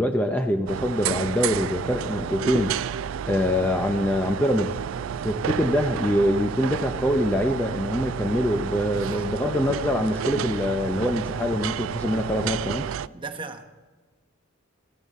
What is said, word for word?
دلوقتي بقى الاهلي متصدر على الدوري بفرق نقطتين آه عن عن بيراميدز. تفتكر ده يكون دافع قوي للعيبه ان هم يكملوا بغض النظر عن مشكله اللي هو الانسحاب وان انتوا تخسروا منها ثلاث نقط كمان؟ دافع